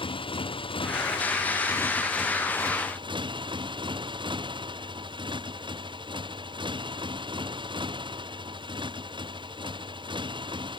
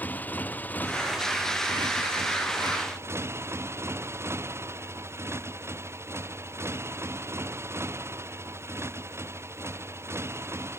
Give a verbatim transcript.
(no speech)